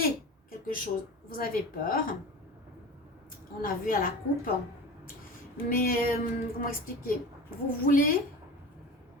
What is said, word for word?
quelque chose. Vous avez peur. On a vu à la coupe. Mais, euh, comment expliquer? Vous voulez